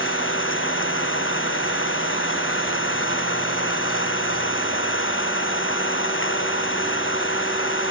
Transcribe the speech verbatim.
(no speech)